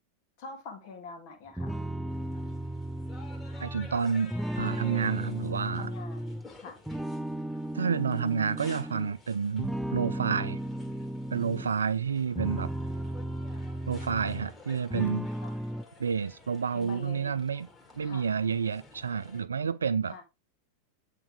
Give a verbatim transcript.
ชอบฟังเพลงแนวไหนอะคะจนตอนทำงานนะครับหรือว่าถ้าเป็นตอนทำงานก็อยากฟังเป็นโลไฟเป็นโลไฟที่เป็นแบบโลไฟฮะที่จะเป็นเบสเบาๆนี่นั่นไม่ไม่มีอะไรเยอะแยะใช่หรือไม่ก็เป็นแบบ